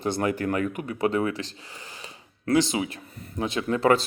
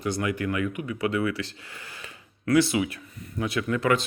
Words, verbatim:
знайти на ютубі, подивитись. Не суть. Значить, не працює.